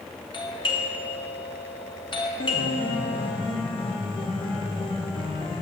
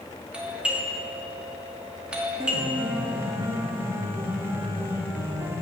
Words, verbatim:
(no speech)